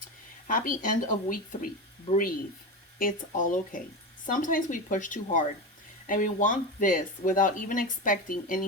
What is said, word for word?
Happy end of week three. Breathe. It's all okay. Sometimes we push too hard and we want this without even expecting any